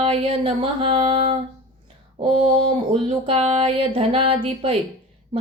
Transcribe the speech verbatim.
नमः। ओम उल्लुकाय धनाधिपै